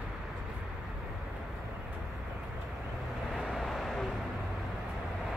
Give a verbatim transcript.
(no speech)